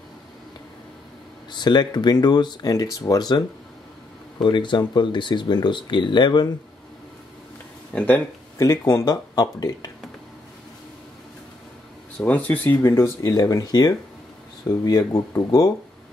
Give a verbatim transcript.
Select Windows and its version. For example, this is Windows eleven, and then click on the update. So once you see Windows eleven here, so we are good to go.